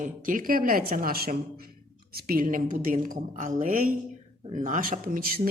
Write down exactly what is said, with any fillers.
не тільки є нашим спільним будинком, але й наша помічниця.